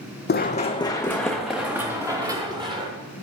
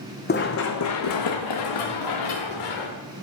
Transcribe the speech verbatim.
(no speech)